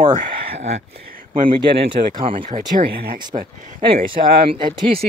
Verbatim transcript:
more uh, when we get into the common criteria next. But anyways, um, at T C